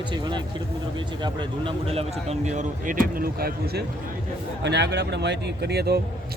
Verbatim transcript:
છે ઘણા ખેડૂત મિત્રો કહે છે કે આપણે જૂના મોડેલ આવે છે ત્રણ ગિયરવાળું એ ટાઈપનું લુક આપ્યું છે. અને આગળ આપણે માહિતી કરીએ તો